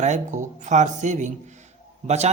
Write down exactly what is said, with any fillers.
drive को for saving बचाने